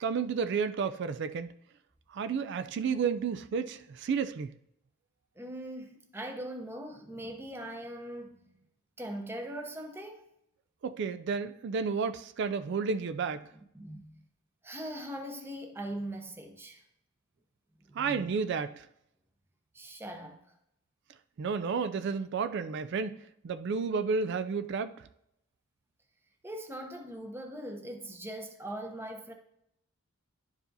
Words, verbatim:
Coming to the real talk for a second, are you actually going to switch? Seriously? Mm, I don't know. Maybe I am tempted or something. Okay, then then what's kind of holding you back? Honestly, I message. I knew that. Shut up. No, no, this is important, my friend. The blue bubbles have you trapped? It's not the blue bubbles. It's just all my fr-